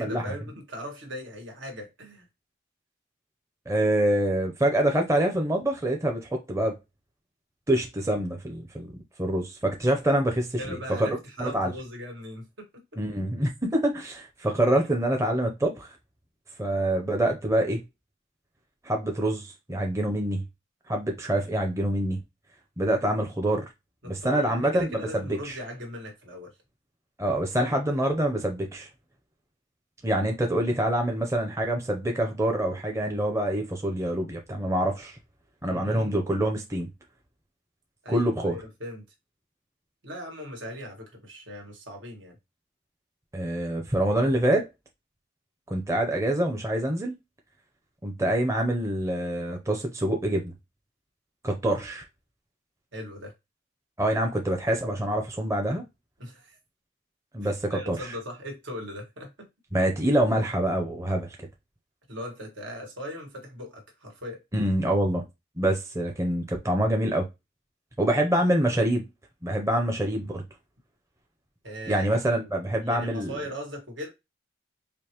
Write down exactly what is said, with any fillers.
انت فاهم، ما تعرفش ده اي أي حاجه. آه، فجأة دخلت عليها في المطبخ لقيتها بتحط بقى طشت سمنة في ال... في ال... في الرز، فاكتشفت انا ما بخسش هنا ليه، بقى فقررت عرفت ان انا حلاوه اتعلم. الرز جايه منين. مم. فقررت ان انا اتعلم الطبخ. فبدأت بقى ايه، حبة رز يعجنوا مني، حبة مش عارف ايه يعجنوا مني، بدأت اعمل خضار. بس انا الطبيعي عامة كده ما كده لازم الرز بسبكش. يعجن منك في الاول. اه بس انا لحد النهارده ما بسبكش. يعني انت تقول لي تعالى اعمل مثلا حاجه مسبكه خضار او حاجه، يعني اللي هو بقى ايه فاصوليا لوبيا بتاع، ما بعرفش. انا بعملهم امم. دول كلهم ستيم، كله ايوه بخار. ايوه فهمت. لا يا عم هم سهلين على فكره، مش مش صعبين يعني. آه، في رمضان اللي فات كنت قاعد اجازه ومش عايز انزل، قمت قايم عامل آه، طاسه سجق جبنه، كطرش. حلو ده. اه اي نعم، كنت بتحاسب عشان اعرف اصوم بعدها، بس ايوه تصدق كطرش. صح، ايه التقل ده. ما هي تقيله ومالحه بقى وهبل كده. اللي هو انت تع- صايم فاتح بقك حرفيا. امم اه والله، بس لكن كان طعمها جميل قوي. وبحب اعمل مشاريب، بحب اعمل مشاريب برضو. يعني آه. مثلا بحب يعني اعمل. العصاير قصدك وكده.